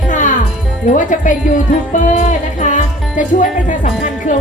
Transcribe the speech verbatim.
ค่ะหรือว่าจะเป็นยูทูบเบอร์นะคะจะช่วยประชาสัมพันธ์เครือ